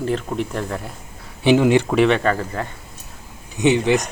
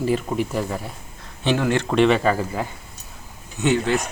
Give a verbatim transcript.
ನೀರು ಕುಡಿತಾ ಇದ್ದಾರೆ. ಇನ್ನೂ ನೀರು ಕುಡಿಬೇಕಾಗುತ್ತೆ. ಈ ಬೇಸ್